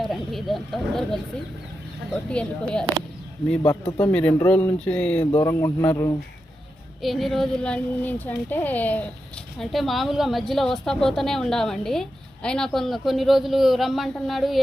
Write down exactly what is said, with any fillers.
రండి ఇదంతా అందరూ కలిసి కొట్టి వెళ్ళిపోయారు. మీ భర్తతో మీరు ఎన్ని రోజుల నుంచి దూరంగా ఉంటున్నారు? ఎన్ని రోజుల నుంచి అంటే అంటే మామూలుగా మధ్యలో వస్తా పోతూనే ఉన్నామండి. అయినా కొన్ని కొన్ని రోజులు రమ్మంటున్నాడు.